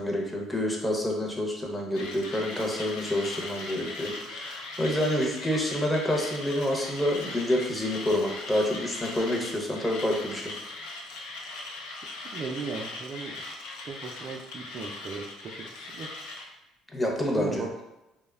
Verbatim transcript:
gerekiyor. Göğüs kaslarını çalıştırman gerekiyor. Karın kaslarını çalıştırman gerekiyor. O yüzden vücut geliştirmeden kastım benim aslında güncel fiziğini korumak. Daha çok üstüne koymak istiyorsan tabii farklı bir şey. Yani benim çok hoşuma gitmiyor. Yaptı mı daha önce?